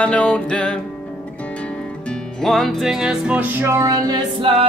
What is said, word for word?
I know them. One thing is for sure in this life.